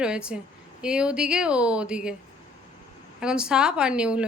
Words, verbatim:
রয়েছে, এ ওদিকে ও ওদিকে। এখন সাপ আর নেউল